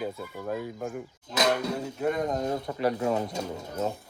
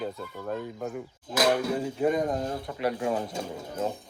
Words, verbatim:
છે તો ભાઈ બધું ઘરે છોકરા ગણવાનું ચાલુ